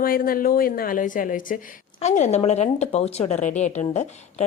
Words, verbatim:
ആയിരുന്നല്ലോ എന്ന് ആലോചിച്ച് ആലോചിച്ച് അങ്ങനെ നമ്മൾ രണ്ട് പൗച്ച് ഇവിടെ റെഡി ആയിട്ടുണ്ട്.